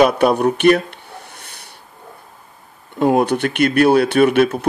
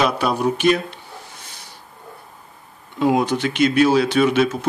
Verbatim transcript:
та в руке. Вот, вот такие белые твердые пупырки.